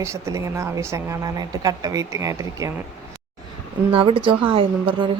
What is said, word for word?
ആവേശത്തിൽ ഇങ്ങനെ ആവേശം കാണാനായിട്ട് കട്ട വെയിറ്റിംഗ് ആയിട്ടിരിക്കുകയാണ്. എന്നാ പിടിച്ചോ ഹായ് എന്നും പറഞ്ഞൊരു